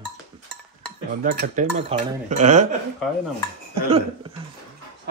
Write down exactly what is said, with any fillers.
ਬੰਦਾ ਖੱਟੇ ਮੈਂ ਖਾਣੇ ਨੇ ਖਾਏ ਨਾ